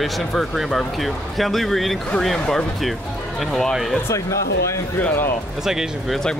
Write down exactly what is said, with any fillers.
For a Korean barbecue. Can't believe we're eating Korean barbecue in Hawaii. It's like not Hawaiian food at all. It's like Asian food. It's like